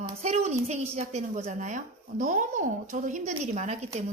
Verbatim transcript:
어, 새로운 인생이 시작되는 거잖아요. 너무 저도 힘든 일이 많았기 때문에